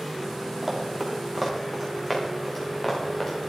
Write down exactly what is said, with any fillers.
(no speech)